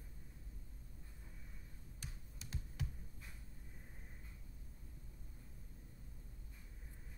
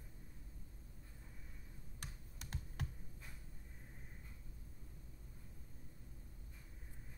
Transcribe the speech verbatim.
(no speech)